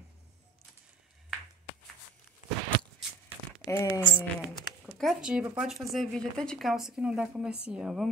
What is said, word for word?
É, qualquer tipo, pode fazer vídeo até de calça que não dá comercial. Vamos